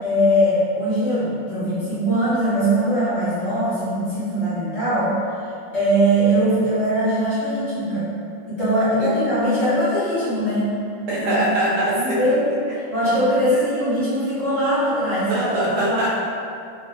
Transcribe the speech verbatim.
É, hoje eu tenho vinte e cinco anos, né? Mas quando eu era mais nova, assim, no ensino fundamental, é, eu, eu era ginástica rítmica. Então, é, tecnicamente, era para ter ritmo, né? Sim. Eu acho que eu cresci e o ritmo ficou lá para trás, sabe?